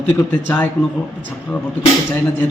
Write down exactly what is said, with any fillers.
ভর্তি করতে চায়, কোনো ছাত্ররা ভর্তি করতে চায় না।